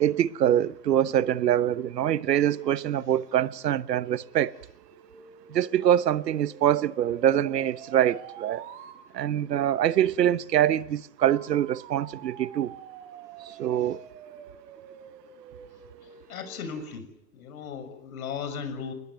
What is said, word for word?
ethical to a certain level. You know, it raises question about consent and respect. Just because something is possible doesn't mean it's right, right? And uh, I feel films carry this cultural responsibility too. So Absolutely. You know, laws and rules